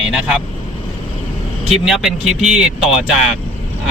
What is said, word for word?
นะครับคลิปนี้เป็นคลิปที่ต่อจาก